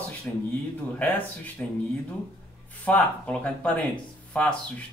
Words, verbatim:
sustenido, Ré sustenido, Fá, vou colocar entre parênteses, Fá sustenido.